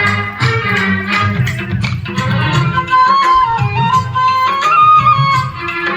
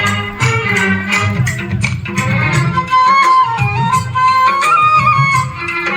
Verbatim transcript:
(no speech)